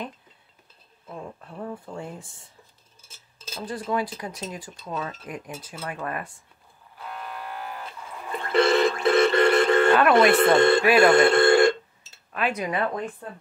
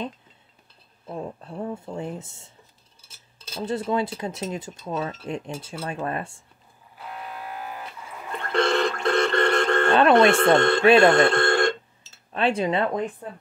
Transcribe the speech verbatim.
But hopefully, I'm just going to continue to pour it into my glass. I don't waste a bit of it. I do not waste a